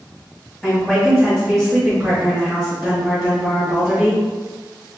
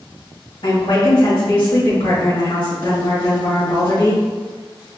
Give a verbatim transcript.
I am quite content to be a sleeping partner in the house of Dunbar, Dunbar and Balderby.